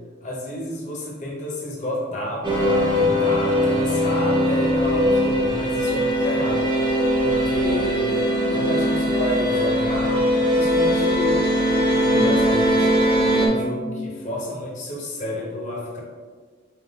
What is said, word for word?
Às vezes você tenta se esgotar pra tentar alcançar até algo, mas isso é muito errado. Porque quando a gente vai jogar, principalmente o jogo, é um jogo que força muito seu cérebro a ficar